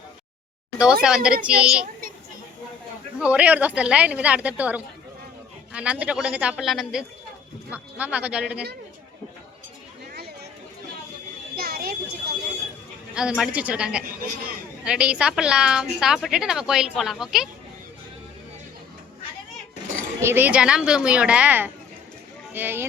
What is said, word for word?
தோசை வந்துருச்சு. ஒரே ஒரு தோசை இல்லை, இனிமேதான் அடுத்தடுத்து வரும். நந்துட்ட கொடுங்க சாப்பிடலாம். நந்து மாமா கொஞ்சம் சொல்லிடுங்க. அது மடிச்சு வச்சிருக்காங்க. ரெடி, சாப்பிடலாம். சாப்பிட்டுட்டு நம்ம கோயிலுக்கு போகலாம். ஓகே, இது ஜனம்பூமியோட